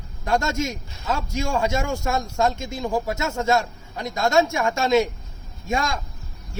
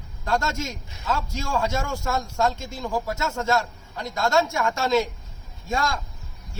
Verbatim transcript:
दादाजी आप जिओ हजारो साल साल के दिन हो पचास हजार आणि दादांच्या हाताने या